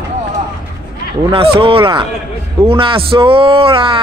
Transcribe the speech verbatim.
Una sola, una sola.